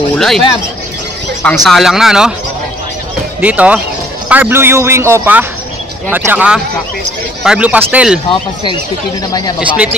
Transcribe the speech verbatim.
Kulay. Pangsalang na, no? Dito, Par Blue Ewing Opa. At saka Par Blue Pastel. Oh, pastel. Split naman yan, babae. Split